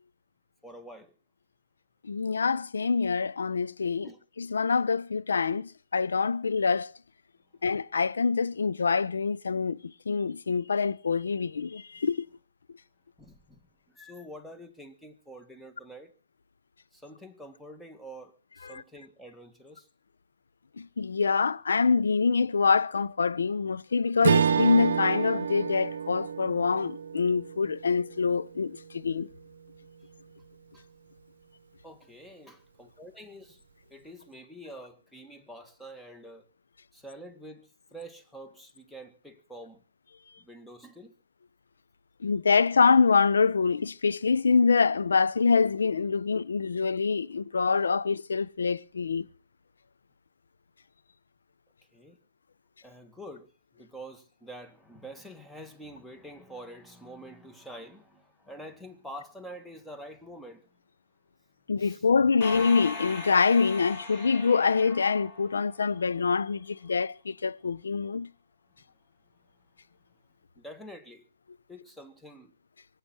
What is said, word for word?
for a while. Yeah, same here, honestly. It's one of the few times I don't feel rushed and I can just enjoy doing something simple and cozy with you. So, what are you thinking for dinner tonight? Something comforting or something adventurous? Yeah, I'm leaning toward comforting, mostly because it's been the kind of day that calls for warm mm, food and slow mm, steady. Okay, comforting is it is maybe a creamy pasta and a salad with fresh herbs we can pick from window still. That sounds wonderful, especially since the basil has been looking usually proud of itself lately. Okay, uh, good because that basil has been waiting for its moment to shine, and I think pasta night is the right moment. Before we leave, dive in, and should we go ahead and put on some background music that fits a cooking mood? Definitely, pick something